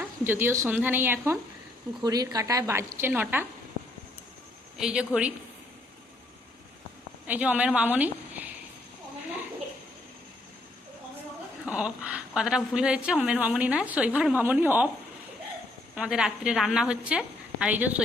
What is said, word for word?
যদিও সন্ধ্যা নেই এখন, ঘড়ির কাঁটায় বাজছে নটা। এই যে ঘড়ি, এই যে অমের মামনি, কথাটা ভুল হয়েছে, অমের মামনি নয়, শৈবার মামনি অফ। আমাদের রাত্রে রান্না হচ্ছে, আর এই যে